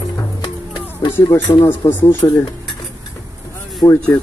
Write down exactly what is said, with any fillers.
Спасибо, что нас послушали. Пойте.